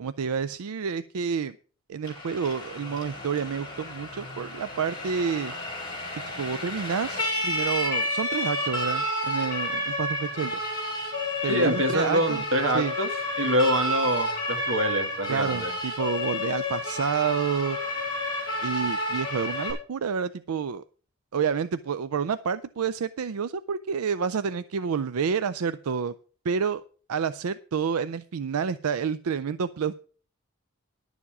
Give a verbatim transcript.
Como te iba a decir, es que en el juego, el modo historia me gustó mucho por la parte que tipo, vos terminás, primero, son tres actos, ¿verdad? En, el, en Path of Exile dos. Sí, empiezan con tres actos sí. Y luego van los, los crueles. Claro, tipo, volver al pasado. Y viejo, es una locura, ¿verdad? Tipo, obviamente, por una parte puede ser tediosa porque vas a tener que volver a hacer todo. Pero al hacer todo, en el final está el tremendo plot